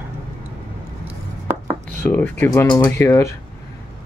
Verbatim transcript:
So if you run over here,